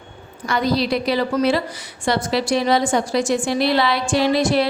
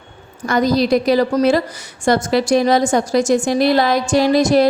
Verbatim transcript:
అది హీట్ ఎక్కేలోపు మీరు సబ్స్క్రైబ్ చేయని వాళ్ళు సబ్స్క్రైబ్ చేసేయండి, లైక్ చేయండి, షేర్